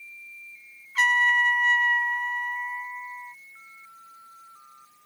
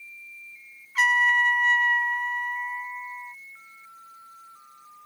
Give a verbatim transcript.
(no speech)